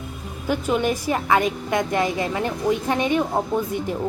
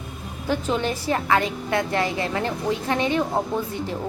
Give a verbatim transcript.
তো চলে এসে আরেকটা জায়গায়, মানে ওইখানেরই অপোজিটে,